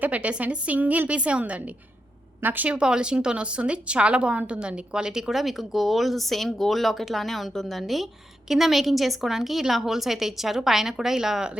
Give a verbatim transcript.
పెట్టేసేయండి. సింగిల్ పీసే ఉందండి, నక్షి పాలిషింగ్తో వస్తుంది, చాలా బాగుంటుందండి. క్వాలిటీ కూడా మీకు గోల్డ్ సేమ్ గోల్డ్ లాకెట్ లానే ఉంటుందండి. కింద మేకింగ్ చేసుకోవడానికి ఇలా హోల్స్ అయితే ఇచ్చారు, పైన కూడా ఇలా